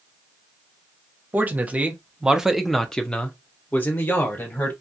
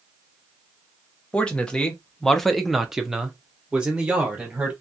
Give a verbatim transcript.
Fortunately, Marfa Ignatyevna was in the yard and heard